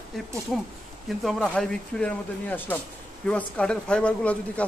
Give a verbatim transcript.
এই প্রথম কিন্তু আমরা হাই ভিক্টোরিয়ার মধ্যে নিয়ে আসলাম। ভিউয়ার্স কাঠের ফাইবারগুলো যদি